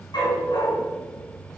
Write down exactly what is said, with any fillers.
(no speech)